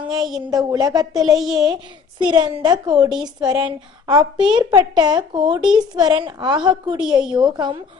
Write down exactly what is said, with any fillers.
இந்த உலகத்திலேயே சிறந்த கோடீஸ்வரன். அப்பேற்பட்ட கோடீஸ்வரன் ஆகக்கூடிய யோகம்